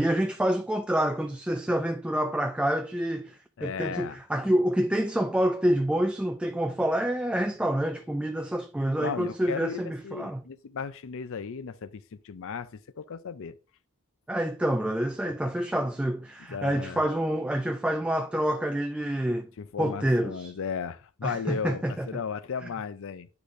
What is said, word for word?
E a gente faz o contrário. Quando você se aventurar para cá, eu te... Eu é. tento... Aqui, o que tem de São Paulo, que tem de bom, isso não tem como falar, é restaurante, comida, essas coisas. Não, aí quando você vier, você me fala. Nesse bairro chinês aí, nessa vinte e cinco de março, isso é que eu quero saber. Ah, então, brother, isso aí, tá fechado. Você... Tá. A gente faz um, a gente faz uma troca ali de, de roteiros. É, valeu, parceirão, até mais aí.